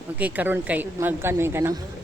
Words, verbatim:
Okay, karon kay magkano yung kanang